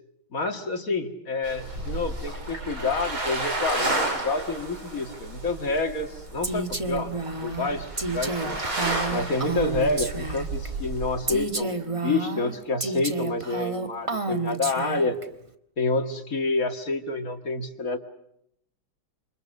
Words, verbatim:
Mas, assim, é, de novo, tem que ter cuidado, porque, claro, em Portugal tem muito disso, tem muitas regras, não só em Portugal, por vários lugares, mas tem muitas regras, tem tantos que não aceitam bicho, tem outros que aceitam, mas é uma determinada área, tem outros que aceitam e não tem